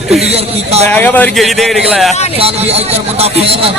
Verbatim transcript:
ਮੈਂ ਕਿਹਾ ਪਤਾ ਨਹੀਂ ਕਿਹੜੀ ਦੇਖ ਨਿਕਲਿਆ ਚੱਲ ਵੀ ਇੱਧਰ ਮੁੰਡਾ ਫੇਰ